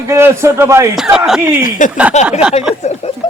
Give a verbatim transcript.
ছোট ভাই